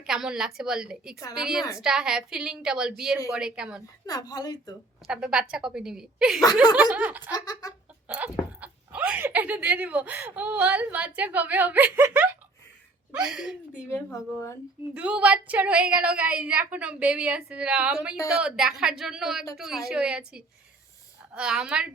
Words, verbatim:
কেমন লাগছে বল, এক্সপেরিয়েন্সটা, হ্যাঁ ফিলিংটা বল বিয়ের পরে কেমন? না ভালোই তো। তারপরে বাচ্চা কবে নিবি? এটা দিয়ে দিব। ও বল বাচ্চা কবে হবে? দিবে ভগবান। দু বছর হয়ে গেল গাইস, এখনো বেবি আসছে না। আমি তো দেখার জন্য একটু ইস্যু হয়ে আছি। আমার